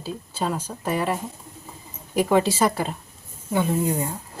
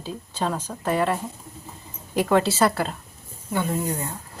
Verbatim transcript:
छान असं तयार आहे. एक वाटी साखर घालून घेऊया.